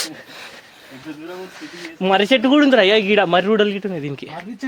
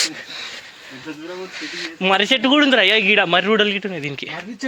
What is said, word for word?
మర్రి చెట్టు కూడా ఉందిరా అయ్యా గీడ మర్రి రూడలు గిట్ట ఉన్నాయి దీనికి.